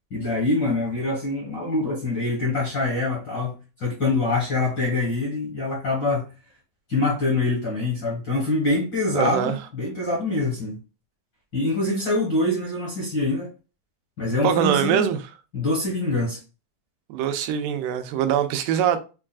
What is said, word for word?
E daí, mano, ela vira assim, uma luta, assim, daí ele tenta achar ela e tal. Só que quando acha, ela pega ele e ela acaba que matando ele também, sabe? Então é um filme bem pesado, Aham. bem pesado mesmo, assim. E inclusive saiu o dois, mas eu não assisti ainda. Mas é um Qual que é o filme, nome assim, mesmo? Doce Vingança. Doce Vingança. Eu vou dar uma pesquisada.